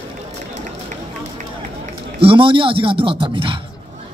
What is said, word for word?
음원이 아직 안 들어왔답니다.